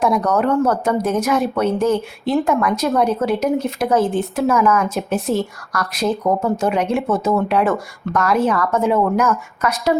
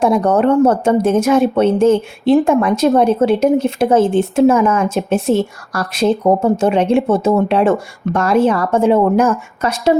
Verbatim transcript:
తన గౌరవం మొత్తం దిగజారిపోయిందే, ఇంత మంచి భార్యకు రిటర్న్ గిఫ్ట్గా ఇది ఇస్తున్నానా అని చెప్పేసి అక్షయ్ కోపంతో రగిలిపోతూ ఉంటాడు. భార్య ఆపదలో ఉన్న కష్టం